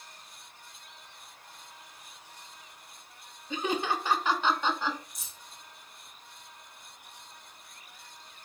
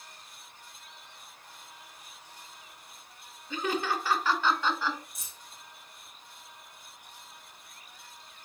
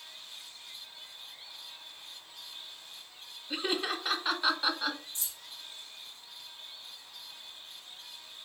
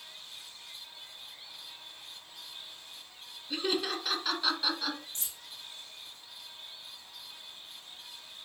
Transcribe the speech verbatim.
(no speech)